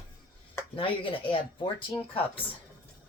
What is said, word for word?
Now you're going to add fourteen cups